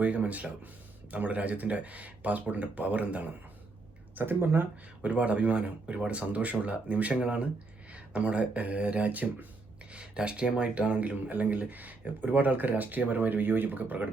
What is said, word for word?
വേഗം മനസ്സിലാവും നമ്മുടെ രാജ്യത്തിൻ്റെ പാസ്പോർട്ടിൻ്റെ പവർ എന്താണെന്ന്. സത്യം പറഞ്ഞാൽ ഒരുപാട് അഭിമാനം, ഒരുപാട് സന്തോഷമുള്ള നിമിഷങ്ങളാണ്. നമ്മുടെ രാജ്യം രാഷ്ട്രീയമായിട്ടാണെങ്കിലും അല്ലെങ്കിൽ ഒരുപാട് ആൾക്കാർ രാഷ്ട്രീയപരമായിട്ട് വിയോജിപ്പൊക്കെ പ്രകടിപ്പിക്കും.